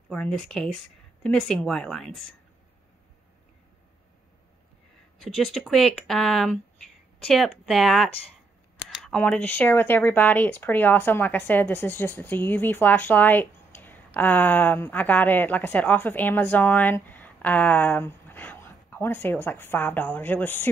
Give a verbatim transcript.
or in this case, the missing Y lines. So just a quick um, tip that I wanted to share with everybody. It's pretty awesome. Like I said, this is just, it's a U V flashlight. Um, I got it, like I said, off of Amazon. Um, I want to say it was like five dollars. It was super